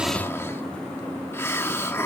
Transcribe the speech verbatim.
(no speech)